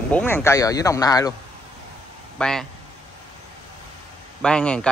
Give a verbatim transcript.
bốn ngàn cây ở dưới Đồng Nai luôn. ba ba ngàn cây.